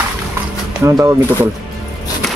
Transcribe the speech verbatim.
Anong tawag nito, tol?